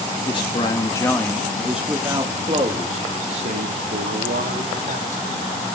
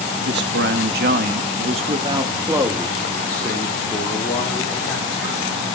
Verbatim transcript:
This brown giant is without clothes, save for a white hat.